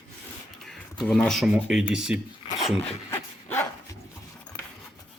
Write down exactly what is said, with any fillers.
в нашому ей ді сі сумку.